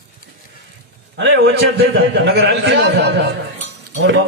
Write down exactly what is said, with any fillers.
અરે ઓછા થઈ જા નગર હાલતી ન થા